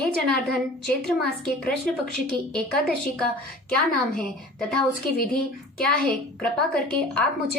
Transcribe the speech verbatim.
हे जनार्दन, चैत्र मास के कृष्ण पक्ष की एकादशी का क्या नाम है तथा उसकी विधि क्या है? कृपा करके आप मुझे